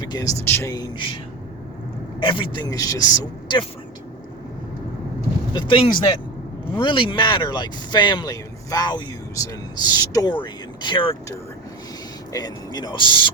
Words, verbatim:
begins to change, everything is just so different. The things that really matter, like family and values and story and character and, you know,